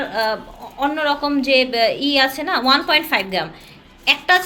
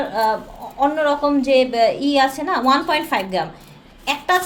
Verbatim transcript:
অন্যরকম যে ই আছে না ওয়ান পয়েন্ট ফাইভ গ্রাম, একটা